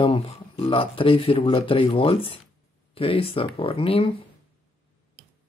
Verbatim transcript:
la trei virgulă trei volți. Ok, să pornim.